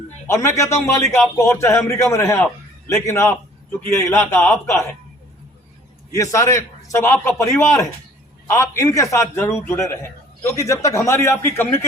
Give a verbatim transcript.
और मैं कहता हूं मालिक आपको, और चाहे अमेरिका में रहें आप, लेकिन आप, चूंकि ये इलाका आपका है, ये सारे सब आपका परिवार है, आप इनके साथ जरूर जुड़े रहें, क्योंकि जब तक हमारी आपकी कम्युनिकेशन